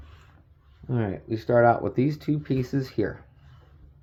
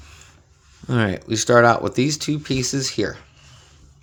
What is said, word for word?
All right, we start out with these two pieces here.